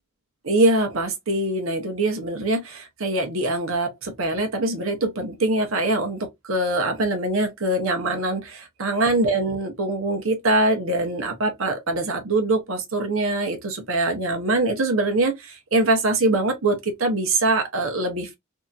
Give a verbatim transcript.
Iya pasti. Nah itu dia sebenarnya kayak dianggap sepele, tapi sebenarnya itu penting ya, Kak, ya, untuk ke apa namanya, kenyamanan tangan dan punggung kita dan apa, pa pada saat duduk posturnya itu supaya nyaman, itu sebenarnya investasi banget buat kita bisa, eee, lebih